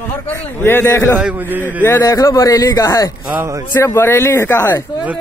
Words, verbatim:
ये देख लो, ये देख लो बरेली का है, सिर्फ बरेली का है।